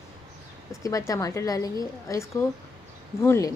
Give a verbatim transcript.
उसके बाद टमाटर डालेंगे और इसको भून लेंगे।